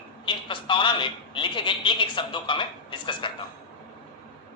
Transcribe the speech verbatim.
इन प्रस्तावना में लिखे गए एक एक शब्दों का मैं डिस्कस करता हूं।